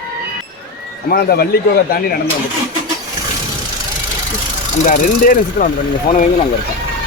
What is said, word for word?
அம்மா அந்த வள்ளிக்கோகை தாண்டி நடந்து வந்துட்டோம். அந்த ரெண்டே நிமிஷத்தில் வந்துடும். நீங்கள் போன வைங்க நாங்கள் இருக்கோம்.